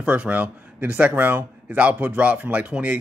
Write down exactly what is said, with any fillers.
first round. Then the second round, his output dropped from like twenty-eight